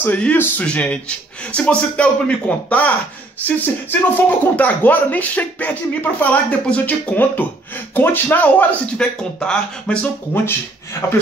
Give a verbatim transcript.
isso, gente. Se você tem algo para me contar, se, se, se não for para contar agora, nem chegue perto de mim para falar que depois eu te conto. Conte na hora se tiver que contar, mas não conte. A pessoa